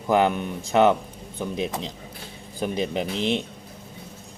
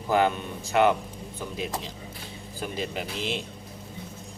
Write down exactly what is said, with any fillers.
ความชอบสมเด็จเนี่ยสมเด็จแบบนี้